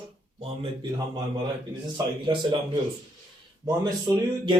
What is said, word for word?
Muhammed Bilhan Marmara, hepinizi saygıyla selamlıyoruz. Muhammed soruyu